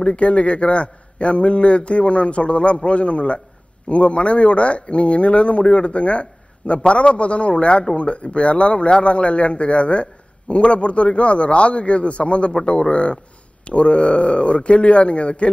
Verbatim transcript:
இப்படி கேள்வி கேட்குறேன், என் மில்லு தீவனம்னு சொல்கிறதெல்லாம் பிரயோஜனம் இல்லை. உங்கள் மனைவியோட நீங்கள் இன்னிலேருந்து முடிவு எடுத்துங்க. இந்த பறவை பதன்னு ஒரு விளையாட்டு உண்டு. இப்போ எல்லாரும் விளையாடுறாங்களா இல்லையான்னு தெரியாது. உங்களை பொறுத்த வரைக்கும் அது ராகு கேது சம்மந்தப்பட்ட ஒரு ஒரு கேள்வியாக நீங்கள் அந்த கேள்வி